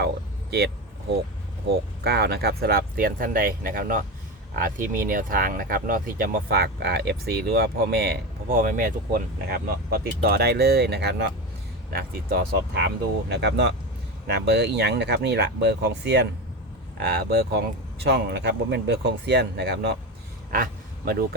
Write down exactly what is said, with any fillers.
เจ็ดหกหกเก้านะครับสำหรับเซียนท่านใดนะครับเนาะที่มีแนวทางนะครับเนาะที่จะมาฝากเอฟซีหรือว่าพ่อแม่พ่อพ่อแม่แม่ทุกคนนะครับเนาะก็ติดต่อได้เลยนะครับเนาะนะติดต่อสอบถามดูนะครับเนาะนะเบอร์อีหยังนะครับนี่แหละเบอร์ของเซียนอ่าเบอร์ของช่องนะครับบ่แม่นเบอร์ของเซียนนะครับเนาะอ่ะมาดู